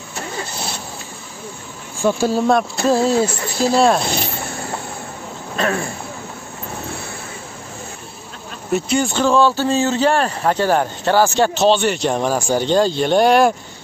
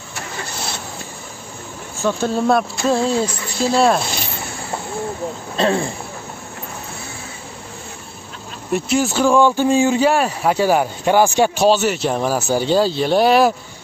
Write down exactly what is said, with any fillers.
Sotilmabdi eskina. ikki yuz qirq olti ming yurgan akalar. Kraska toza ekan mana sizlarga. Yili